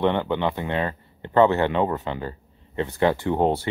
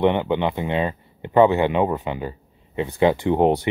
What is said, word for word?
in it, but nothing there. It probably had an over fender if it's got two holes here.